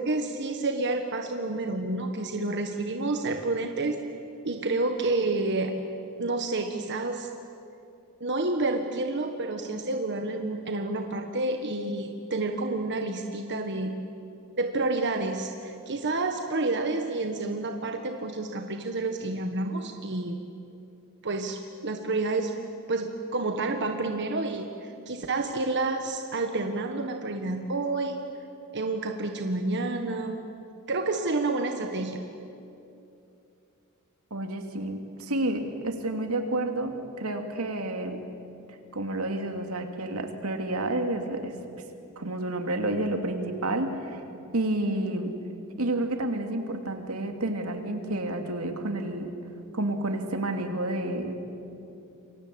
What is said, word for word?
que sí sería el paso número uno, que si lo recibimos, ser prudentes y creo que, no sé, quizás no invertirlo, pero sí asegurarlo en, en alguna parte y tener como una listita de, de prioridades. Quizás prioridades y en segunda parte pues los caprichos de los que ya hablamos y pues las prioridades pues como tal van primero y quizás irlas alternando, una prioridad hoy, en un capricho mañana. Creo que esa sería una buena estrategia. Oye, sí, sí, estoy muy de acuerdo. Creo que, como lo dices, o sea, que las prioridades es, es, pues, como su nombre lo dice, lo principal. Y, y yo creo que también es importante tener a alguien que ayude con el, como con este manejo de